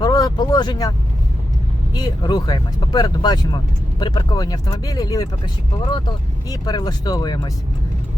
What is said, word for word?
положення і рухаємось. Попереду бачимо припарковані автомобілі, лівий показчик повороту і перелаштовуємось.